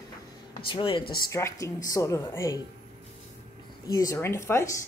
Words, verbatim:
It's really a distracting sort of a user interface.